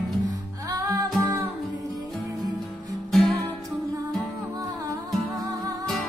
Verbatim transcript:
(no speech)